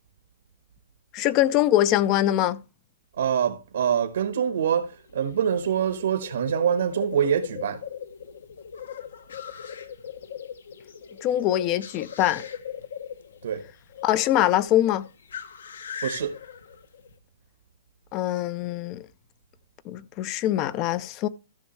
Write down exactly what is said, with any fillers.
是跟中国相关的吗？呃呃，跟中国嗯不能说说强相关，但中国也举办。中国也举办对，啊，是马拉松吗？不是。嗯，不不是马拉松。